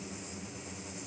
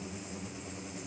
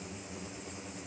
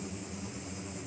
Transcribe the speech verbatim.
(no speech)